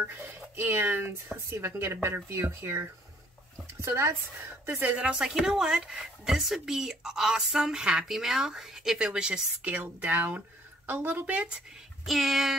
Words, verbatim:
And let's see if I can get a better view here. So that's what this is. And I was like, you know what? This would be awesome Happy Mail if it was just scaled down a little bit. And